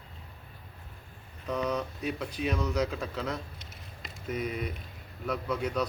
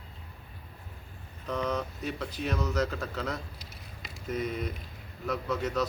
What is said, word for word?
ਤਾਂ ਇਹ ਪੱਚੀ ਐਮ ਐਲ ਦਾ ਇੱਕ ਢੱਕਣ ਹੈ ਤੇ ਲਗਭਗ ਇਹ ਦਸ